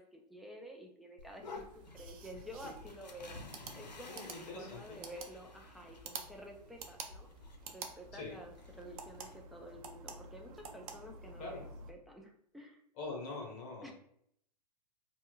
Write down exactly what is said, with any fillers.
que quiere y tiene cada quien sus creencias. Yo así lo veo, es como mi forma de verlo, ajá, y como que respetas, ¿no? Respetas sí. las religiones de todo el mundo, porque hay muchas personas que no claro. lo respetan. Oh, no, no.